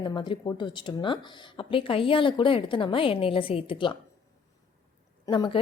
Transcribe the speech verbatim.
இந்த மாதிரி போட்டு வச்சிட்டோம்னா அப்படியே கையால் கூட எடுத்து நம்ம எண்ணெயில் சேர்த்துக்கலாம். நமக்கு